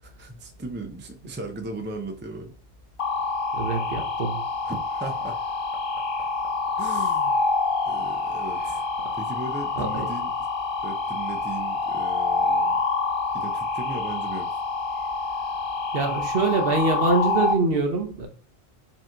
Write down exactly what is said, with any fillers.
Değil mi? Şarkıda bunu anlatıyor böyle. Rap yaptım. Evet. Peki böyle dinlediğin, rap dinlediğin e, yine Türkçe mi yabancı mı yoksa? Ya şöyle ben yabancı da dinliyorum.